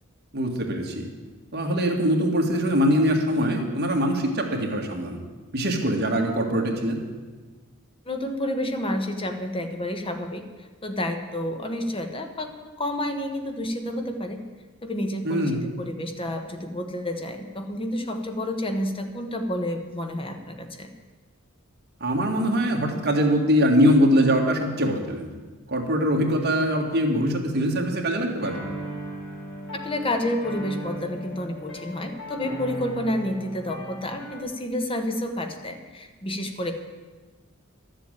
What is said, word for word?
বুঝতে পেরেছি। তাহলে এরকম নতুন পরিস্থিতির সঙ্গে মানিয়ে নেওয়ার সময় ওনারা মানসিক চাপটা কিভাবে সামলান? বিশেষ করে যারা আগে কর্পোরেটে ছিলেন? নতুন পরিবেশে মানসিক চাপ কিন্তু একেবারেই স্বাভাবিক। তো দায়িত্ব, অনিশ্চয়তা বা কম আয় নিয়ে কিন্তু দুশ্চিন্তা হতে পারে। তবে নিজের হুম। পরিচিত পরিবেশটা যদি বদলে যায়, তখন কিন্তু সবচেয়ে বড় চ্যালেঞ্জটা কোনটা বলে মনে হয় আপনার কাছে? আমার মনে হয় হঠাৎ কাজের বদলি আর নিয়ম বদলে যাওয়াটা সবচেয়ে বড় চ্যালেঞ্জ। কর্পোরেটের অভিজ্ঞতা কি ভবিষ্যতে সিভিল সার্ভিসে কাজে লাগতে পারে? আসলে কাজের পরিবেশ বদলানো কিন্তু অনেক কঠিন হয়। তবে পরিকল্পনা আর নেতৃত্বে দক্ষতা কিন্তু সিভিল সার্ভিসেও কাজ দেয়। বিশেষ করে